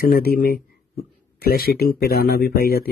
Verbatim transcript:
नदी में flesh eating piranha भी पाई जाती है।